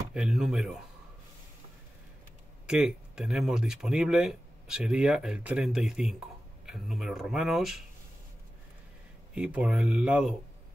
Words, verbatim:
el número que tenemos disponible sería el treinta y cinco en números romanos, y por el lado